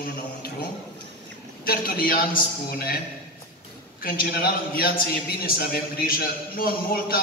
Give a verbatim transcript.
înăuntru, Tertulian spune că, în general, în viață e bine să avem grijă, nu în multa,